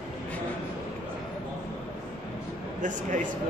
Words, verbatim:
This case